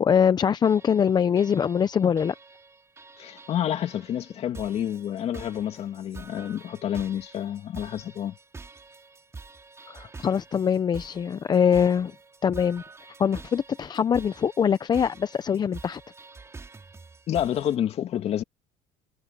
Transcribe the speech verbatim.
ومش عارفة ممكن المايونيز يبقى مناسب ولا لا. اه على حسب، في ناس بتحبه عليه وانا بحبه مثلا عليه، آه، بحط عليه مايونيز، فعلى حسب. اه خلاص تمام ماشي. آه تمام. هو المفروض تتحمر من فوق ولا كفاية بس اسويها من تحت؟ لا، بتاخد من فوق برضه لازم.